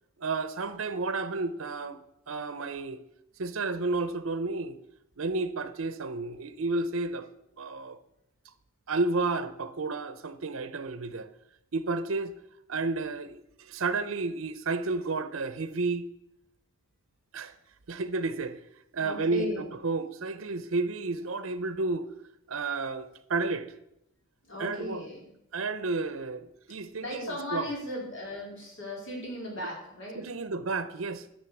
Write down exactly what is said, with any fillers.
Uh, sometime what happened, uh, uh, my sister husband also told me, when he purchase some, he he will say the uh, alwa or pakoda something item will be there. He purchased, and uh, suddenly his cycle got uh, heavy. Like that he said, uh, when he come to Okay. home, cycle is heavy, he's not able to uh, pedal it. And wha- Okay. and uh, he's Like thinking it's someone not is uh, uh, s- uh, sitting in the back, right? sitting in the back, yes.